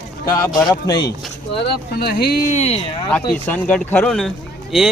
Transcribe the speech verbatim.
આ બરફ નહીં, બરફ નહીં, આ કિશનગઢ ખરો ને